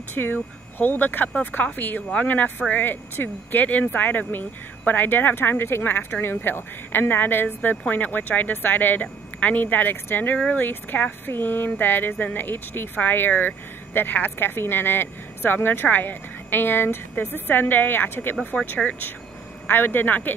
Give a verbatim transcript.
to hold a cup of coffee long enough for it to get inside of me, but I did have time to take my afternoon pill, and that is the point at which I decided I need that extended release caffeine that is in the H D Fire that has caffeine in it, so I'm gonna try it. And this is Sunday. I took it before church. I did not get